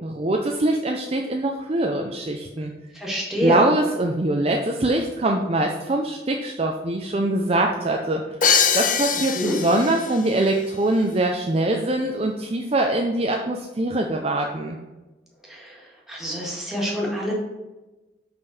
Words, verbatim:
Rotes Licht entsteht in noch höheren Schichten. Verstehe. Blaues und violettes Licht kommt meist vom Stickstoff, wie ich schon gesagt hatte. Das passiert Mhm. besonders, wenn die Elektronen sehr schnell sind und tiefer in die Atmosphäre geraten. Also es ist ja schon alles